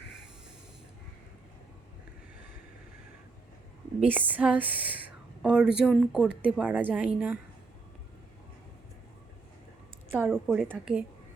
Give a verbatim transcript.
বিশ্বাস অর্জন করতে পারা যায় না, তার উপরে থাকে